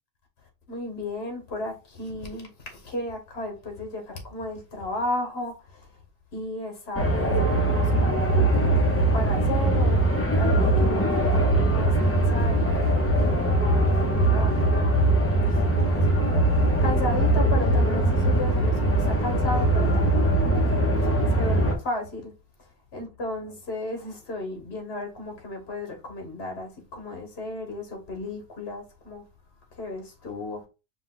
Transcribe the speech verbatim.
Muy bien, por aquí que acabé pues de llegar como del trabajo y estaba mirando como algo entretenido para hacer, o algo que me pueda como descansar, un rato, pues, cansadita, pero también estos días en los que uno está cansado, pero tampoco como que se duerme fácil. Entonces estoy viendo a ver como que me puedes recomendar así como de series o películas, como que ves tú.